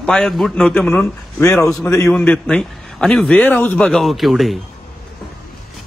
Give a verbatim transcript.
पायात बूट नव्हते म्हणून वेअर हाऊसमध्ये येऊन देत नाही. आणि वेअर हाऊस बघावं केवढे,